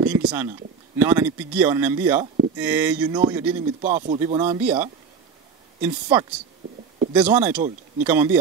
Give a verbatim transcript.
mingi sana. Na wananipigia wananiambia, eh, you know you're dealing with powerful people. Naambia, in fact, there's one I told. Nikamwambia